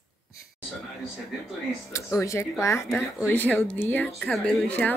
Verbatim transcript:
Hoje é quarta, hoje é o dia, cabelo já